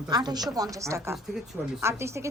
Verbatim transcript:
আঠাশশো পঞ্চাশ টাকা, আটত্রিশ থেকে